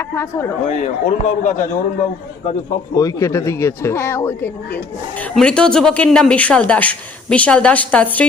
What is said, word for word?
এক মাস হলো। ওই অরুণ বাবুর কাছে আছে, অরুণ বাবুর কাছে সব ওই কেটে দিয়ে গেছে। হ্যাঁ ওই কেটে দিয়েছে। মৃত যুবকের নাম বিশাল দাস। বিশাল দাস তার স্ত্রী